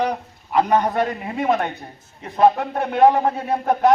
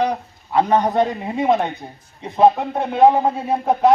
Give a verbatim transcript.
अण्णा हजारे नेहमी म्हणायचे की स्वातंत्र्य मिळालं म्हणजे नेमकं काय